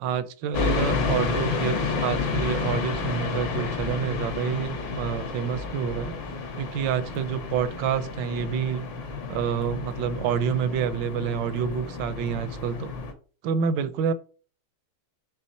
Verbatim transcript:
आजकल audio yes आजकल ये ऑडियो सुनने का जो चलन है ज़्यादा ही अ, फ़ेमस भी हो रहा है क्योंकि आजकल जो पॉडकास्ट हैं ये भी अ, मतलब ऑडियो में भी अवेलेबल है, ऑडियो बुक्स आ गई हैं आजकल तो। तो मैं बिल्कुल